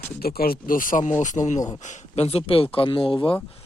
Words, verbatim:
до, до самого основного. Бензопилка нова,